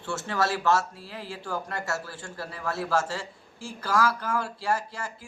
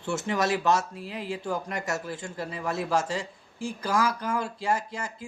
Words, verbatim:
सोचने वाली बात नहीं है, ये तो अपना कैलकुलेशन करने वाली बात है कि कहाँ कहाँ और क्या क्या